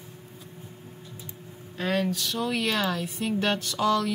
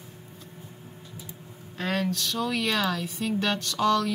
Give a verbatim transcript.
And so yeah, I think that's all.